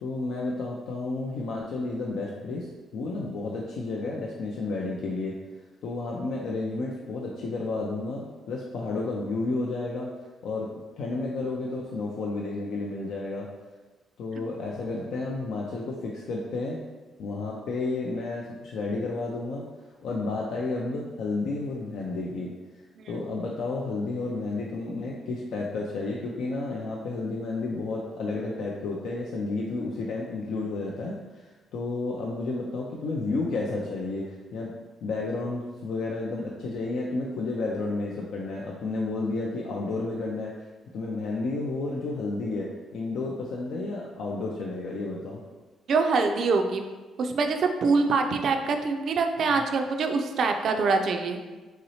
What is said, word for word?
तो मैं बताता हूँ, Himachal is the best place. वो ना बहुत अच्छी जगह है डेस्टिनेशन वेडिंग के लिए। तो वहाँ पे मैं अरेंजमेंट्स बहुत अच्छी करवा दूंगा, प्लस पहाड़ों का व्यू भी हो जाएगा, और ठंड में करोगे तो स्नोफॉल भी देखने के लिए मिल जाएगा। तो ऐसा करते हैं, हम हिमाचल को फिक्स करते हैं। वहाँ पे मैं सब कुछ रेडी करवा दूंगा। और बात आई अब हल्दी और मेहंदी की। तो अब बताओ, हल्दी और मेहंदी तुम्हें किस टाइप का चाहिए? क्योंकि ना यहाँ पे हल्दी मेहंदी बहुत अलग अलग टाइप के होते हैं, संगीत भी उसी टाइम इंक्लूड हो जाता है। तो अब मुझे बताओ कि तुम्हें व्यू कैसा चाहिए, या बैकग्राउंड वगैरह एकदम अच्छे चाहिए, या तुम्हें खुले बैकग्राउंड में ये सब करना है? अब तुमने बोल दिया कि आउटडोर में करना है, तो तुम्हें मेहंदी और जो हल्दी है इंडोर पसंद है या आउटडोर चलेगा, ये बताओ। जो हल्दी होगी उसमें जैसे पूल पार्टी टाइप का थीम नहीं रखते हैं आजकल, मुझे उस टाइप का थोड़ा चाहिए।